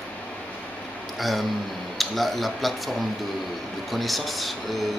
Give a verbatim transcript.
Euh, la, la plateforme de, de connaissances euh,